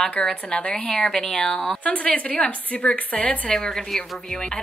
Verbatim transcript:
It's another hair video. So in today's video, I'm super excited. Today we're gonna be reviewing, I